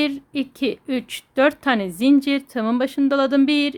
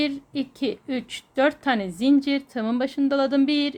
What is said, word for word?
bir, iki, üç, dört tane zincir, tığımın başını doladım. bir,